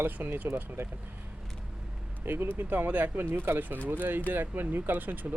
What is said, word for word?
Collection নিয়ে চলে আসলাম। দেখেন এগুলো কিন্তু আমাদের একেবারে নিউ কালেকশন, রোজা ঈদের একেবারে নিউ কালেকশন ছিল।